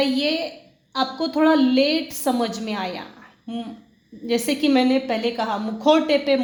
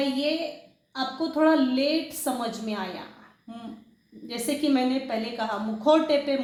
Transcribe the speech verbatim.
ये आपको थोड़ा लेट समझ में आया। जैसे कि मैंने पहले कहा, मुखौटे पे